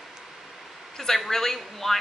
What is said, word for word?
because I really want